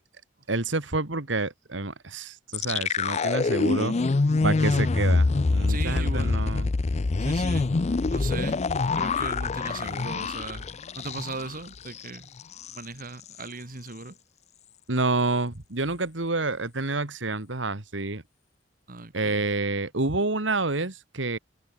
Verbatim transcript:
Él se fue porque, eh, tú sabes, si no tiene seguro, ¿para qué se queda? Sí, mucha gente bueno, no... Sí, no sé, creo que no tiene seguro, o sea, ¿no te ha pasado eso? De que maneja a alguien sin seguro. No, yo nunca tuve, he tenido accidentes así. Okay. Eh, hubo una vez que